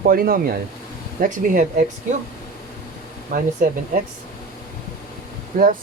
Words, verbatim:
polynomial. Next, we have x cubed minus seven x plus